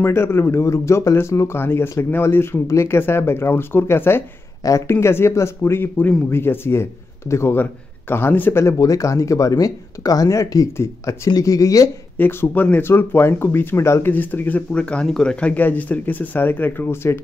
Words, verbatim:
Metre पहले video में रुक जाओ, पहले सुन लो कहानी कैसे लिखने वाली, स्क्रीन प्ले कैसा है, बैकग्राउंड स्कोर कैसा है, एक्टिंग कैसी है, प्लस पूरी की पूरी मूवी कैसी है। तो देखो अगर कहानी से पहले बोले कहानी के बारे में तो कहानी यार ठीक थी, अच्छी लिखी गई है। एक सुपर नेचुरल पॉइंट को बीच में डाल के जिस तरीके से पूरे कहानी को रखा गया है, जिस तरीके से सारे कैरेक्टर को सेट